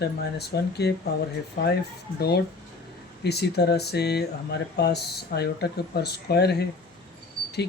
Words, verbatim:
Minus one के, power है five dot. इसी तरह से हमारे पास आयोटा के ऊपर स्क्वायर है, ठीक।